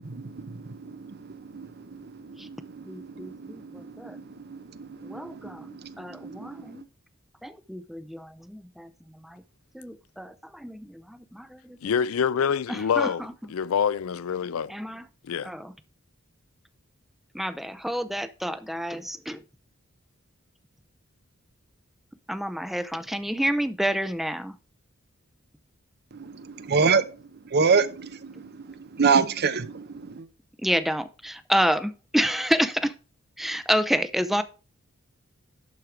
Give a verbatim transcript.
What's up? Welcome. Uh, one, thank you for joining me and passing the mic. Two, uh, somebody make me a moderator. You're you're really low. Your volume is really low. Am I? Yeah. Oh, my bad. Hold that thought, guys. I'm on my headphones. Can you hear me better now? What? What? No, I'm just kidding. Yeah, don't. Um. Okay, as long